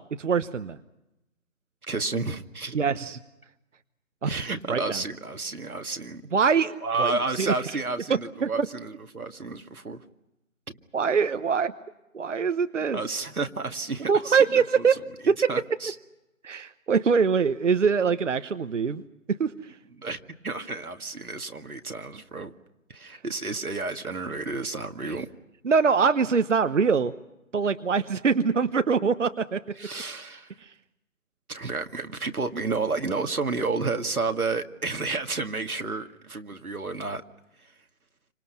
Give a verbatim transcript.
It's worse than that. Kissing? Yes. Right I've, seen, I've seen, I've seen. Why? Uh, I've, seen, I've seen, I've seen this before. I've seen this before. I've seen this before. Why? Why? Why is it this? I've, I've seen, I've seen it so many times. Wait, wait, wait. Is it like an actual meme? I've seen it so many times, bro. It's it's A I generated. It's not real. No, no. Obviously, it's not real. But like, why is it number one? Okay, people, you know, like, you know, so many old heads saw that and they had to make sure if it was real or not.